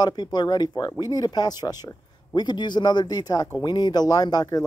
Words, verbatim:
A lot of people are ready for it. We need a pass rusher. We could use another D tackle. We need a linebacker